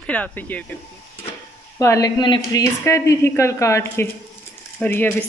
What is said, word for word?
फिर आपसे शेयर करती हूँ। पालक मैंने फ्रीज़ कर दी थी कल काट के, और ये अभी